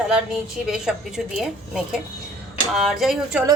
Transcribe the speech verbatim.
Salad নিয়েছি বেশ সব কিছু দিয়ে মেখে। আর যাই হোক চলো